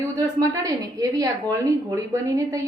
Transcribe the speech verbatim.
ઉધરસ મટાડે ને એવી આ ગોળની ગોળી બનીને તૈયાર